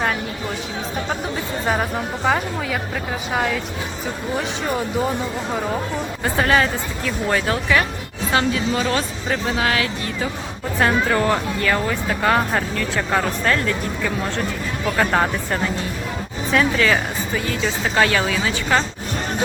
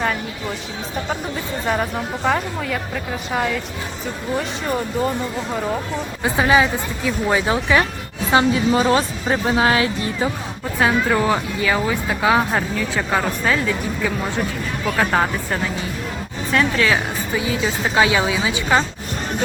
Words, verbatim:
Центральній площі міста Пардубиці. Зараз вам покажемо, як прикрашають цю площу до Нового року. Виставляють ось такі гойдалки. Сам Дід Мороз прибинає діток. По центру є ось така гарнюча карусель, де дітки можуть покататися на ній. В центрі стоїть ось така ялиночка.